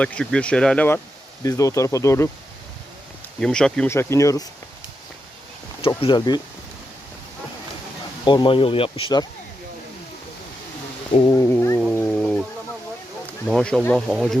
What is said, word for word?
Küçük bir şelale var. Biz de o tarafa doğru yumuşak yumuşak iniyoruz. Çok güzel bir orman yolu yapmışlar. Oo, maşallah ağacın